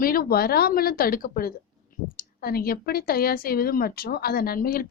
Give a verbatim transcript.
மேலும் வராமலும் தடுக்கப்படுது. அதனை எப்படி தயார் செய்வது மற்றும் அதன் நன்மைகள்